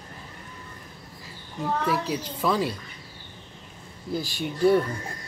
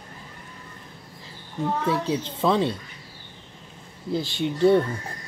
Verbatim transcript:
You think it's funny. Yes, you do.